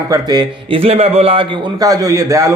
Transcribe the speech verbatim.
करते, इसलिए मैं बोला कि उनका जो ये दयालु